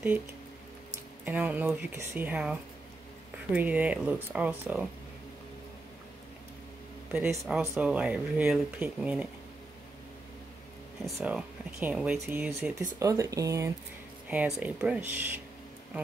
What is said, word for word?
thick. And I don't know if you can see how pretty that looks also. But it's also like really pigmented. And so I can't wait to use it. This other end has a brush.